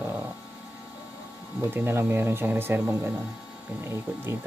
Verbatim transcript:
So, buti na lang meron siyang reserbang gano'n. Pinaikot dito.